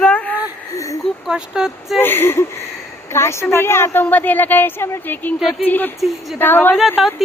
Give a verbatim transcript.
খুব কষ্ট হচ্ছে। কাশ্মীরে আতঙ্কবাদী এলাকায় এসে আমরা ট্রেকিং করছি, যেটা ভাবা যায় তাও